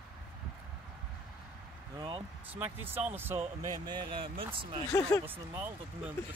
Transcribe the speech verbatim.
Ja, het smaakt iets anders zo, met meer uh, munten maken, dat is normaal dat munten.